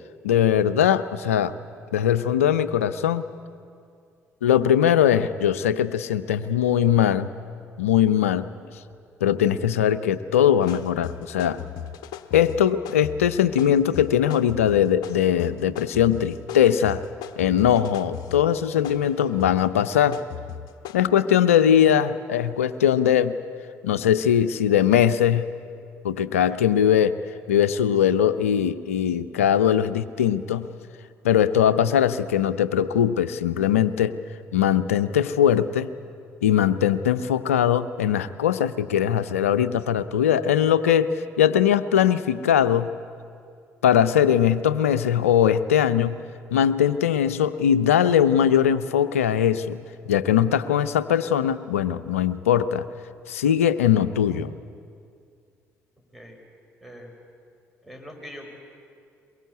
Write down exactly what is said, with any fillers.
De verdad, o sea, desde el fondo de mi corazón, lo primero es, yo sé que te sientes muy mal, muy mal, pero tienes que saber que todo va a mejorar. O sea, esto, este sentimiento que tienes ahorita de, de- de depresión, tristeza, enojo, todos esos sentimientos van a pasar. Es cuestión de días, es cuestión de, no sé si, si de meses, porque cada quien vive, vive su duelo y, y cada duelo es distinto, pero esto va a pasar, así que no te preocupes, simplemente mantente fuerte y mantente enfocado en las cosas que quieres hacer ahorita para tu vida, en lo que ya tenías planificado para hacer en estos meses o este año, mantente en eso y dale un mayor enfoque a eso. Ya que no estás con esa persona, bueno, no importa, sigue en lo tuyo. Ok. Eh, es lo que yo